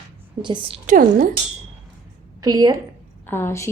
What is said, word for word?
just ഒന്ന് clear